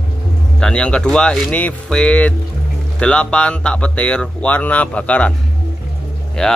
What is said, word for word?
Dan yang kedua ini V delapan tak petir warna bakaran. Ya,